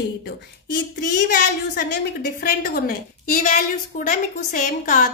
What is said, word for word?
Eight. ఈ three values అనేవి మీకు డిఫరెంట్గా ఉన్నాయి. ఈ వాల్యూస్ కూడా మీకు సేమ్ కాదు.